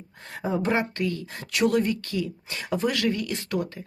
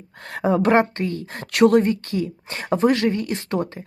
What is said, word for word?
брати, чоловіки, ви живі істоти.